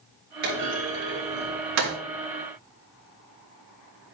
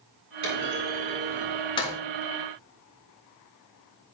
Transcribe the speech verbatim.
(no speech)